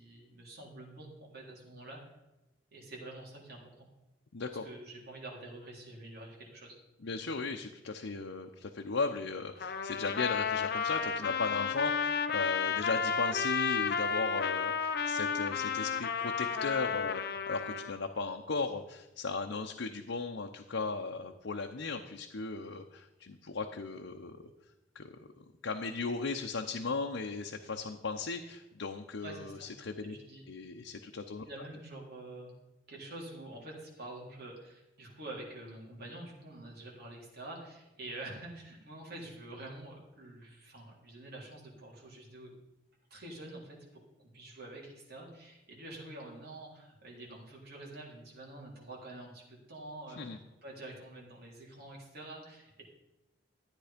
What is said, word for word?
qui me semble bon, en fait, à ce moment-là et c'est vraiment ça qui est important. Parce D'accord. que j'ai pas envie d'avoir des regrets si jamais il lui arrive quelque chose. Bien sûr, oui, c'est tout à fait, heu, tout à fait louable et heu, c'est déjà bien de réfléchir comme ça. Toi qui n'as pas d'enfant, heu, déjà d'y penser et d'avoir, heu, cet, heu, cet esprit protecteur, heu, alors que tu n'en as pas encore, ça annonce que du bon, en tout cas, heu, pour l'avenir puisque, heu, tu ne pourras que que qu'améliorer ce sentiment et cette façon de penser. Donc Ouais, c'est heu, ça c'est très et bénéfique puis et c'est tout à ton il y a honneur. même genre, heu, quelque chose où en fait, s par exemple, heu, du coup avec, heu, mon compagnon, du coup, on en a déjà parlé et cetera et heu, moi en fait, je veux vraiment, heu, l enfin, lui donner la chance de pouvoir jouer aux jeux vidéo très jeune en fait, pour qu'on puisse jouer avec et cetera et lui à chaque fois il est en mode: «Non», heu, il est un peu plus raisonnable, il me dit: «Bah non, on attendra quand même un petit peu de temps, heu, faut pas directement le mettre dans les écrans et cetera» et